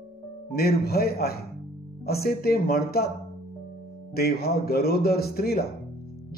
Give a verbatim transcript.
निर्भय आहे असे ते म्हणतात, तेव्हा गरोदर स्त्रीला